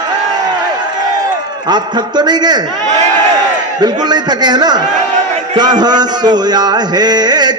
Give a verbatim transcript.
आप थक तो नहीं गए? बिल्कुल नहीं थके है ना? कहाँ सोया है